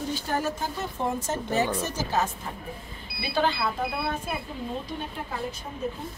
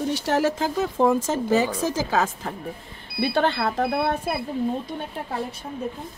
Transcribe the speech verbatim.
স্টাইলে থাকবে, front side back সাইডে কাজ থাকবে, ভিতরে হাতা দেওয়া আছে। একদম নতুন একটা কালেকশন দেখুন,